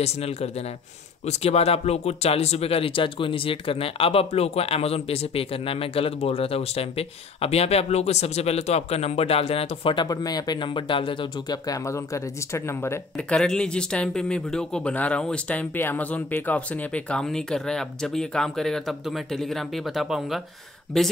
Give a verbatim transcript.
BSNL कर देना है। उसके बाद आप लोगों को चालीस रुपये का रिचार्ज को इनिशिएट करना है। अब आप लोगों को अमेजोन पे से पे करना है, मैं गलत बोल रहा था उस टाइम पे। अब यहाँ पे आप लोगों को सबसे पहले तो आपका नंबर डाल देना है, तो फटाफट मैं यहाँ पे नंबर डाल देता हूँ जो कि आपका अमेजोन का रजिस्टर्ड नंबर है। करंटली जिस टाइम पे मैं वीडियो को बना रहा हूँ इस टाइम पे अमेजोन पे का ऑप्शन यहाँ पे काम नहीं कर रहा है। अब जब ये काम करेगा तब तो मैं टेलीग्राम पे बता पाऊंगा।